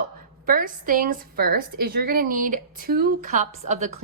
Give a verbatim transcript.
First things first is you're gonna need two cups of the